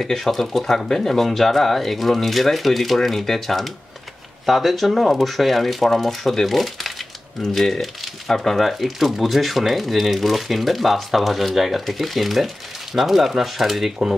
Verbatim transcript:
থেকে সতর্ক থাকবেন এবং যারা এগুলো নিজেরাই তৈরি করে নিতে চান তাদের জন্য অবশ্যই আমি পরামর্শ দেব যে আপনারা একটু বুঝে শুনে জিনিসগুলো কিনবেন বা আস্থাভাজন জায়গা থেকে কিনবেন, না হলে আপনার শারীরিক কোনো